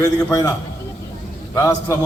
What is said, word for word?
వేదిక పైన రాష్ట్ర